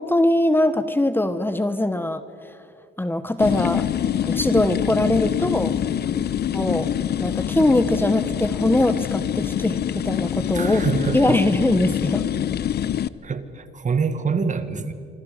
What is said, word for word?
ほんとになんか弓道が上手な、あの、方が、あの、指導に来られると、もうなんか筋肉じゃなくて骨を使って引けみたいなことを言われるんですよ。骨骨なんですね。